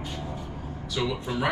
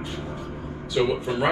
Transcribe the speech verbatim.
So from right